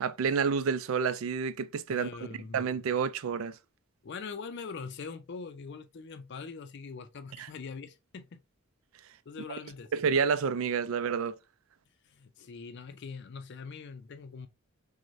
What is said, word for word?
a plena luz del sol, así de que te esté dando Mm, directamente ocho horas. bueno, igual me bronceo un poco, que igual estoy bien pálido, así que igual capaz que me haría bien. Entonces probablemente sí. Prefería las hormigas, la verdad. Sí, no, es que, no sé, a mí tengo como